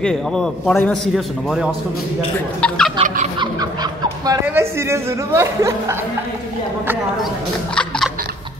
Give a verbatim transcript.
के अब पढाइमा सिरियस हुनु पर्यो अस्कलको विद्यार्थी पढाइमा सिरियस हुनु पर्यो